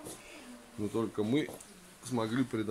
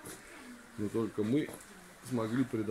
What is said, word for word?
Но только мы смогли предотвратить.